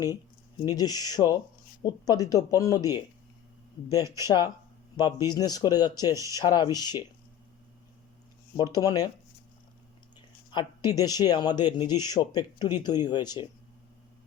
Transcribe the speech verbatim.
নিজস্ব উৎপাদিত পণ্য দিয়ে ব্যবসা বা বিজনেস করে যাচ্ছে সারা বিশ্বে। বর্তমানে আটটি দেশে আমাদের নিজস্ব ফ্যাক্টরি তৈরি হয়েছে।